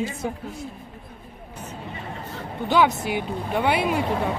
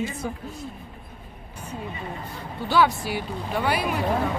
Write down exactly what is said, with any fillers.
Туда все идут. Давай и мы туда.